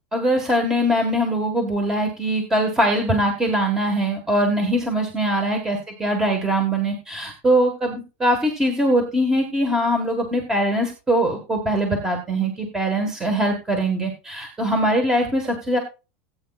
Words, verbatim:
अगर सर ने मैम ने हम लोगों को बोला है कि कल फ़ाइल बना के लाना है और नहीं समझ में आ रहा है कैसे क्या डायग्राम बने, तो कब काफ़ी चीज़ें होती हैं कि हाँ, हम लोग अपने पेरेंट्स को को पहले बताते हैं कि पेरेंट्स हेल्प करेंगे। तो हमारी लाइफ़ में सबसे ज़्यादा